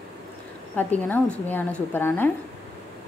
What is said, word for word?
பார்த்தீங்கன்னா ஒரு சுவையான சூப்பரான